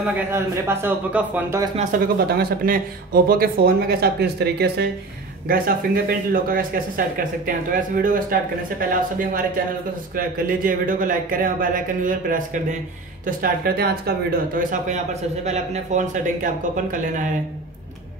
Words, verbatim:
मैं कैसा मेरे पास है ओप्पो का फ़ोन, तो कैसे मैं सभी को बताऊंगा अपने ओप्पो के फ़ोन में कैसे आप किस तरीके से गैस आप फिंगरप्रिंट लॉक का कैसे सेट कर सकते हैं। तो ऐसे वीडियो को स्टार्ट करने से पहले आप सभी हमारे चैनल को सब्सक्राइब कर लीजिए, वीडियो को लाइक करें और बेल आइकन यूजर प्रेस कर दें। तो स्टार्ट करते हैं आज का वीडियो। तो ऐसे आपको यहाँ पर सबसे पहले अपने फ़ोन सेटिंग के आपको ओपन कर लेना है।